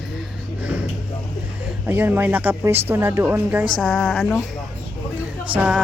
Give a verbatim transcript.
Ayun, may nakapwesto na doon guys sa ano, sa